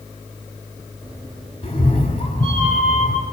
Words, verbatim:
(no speech)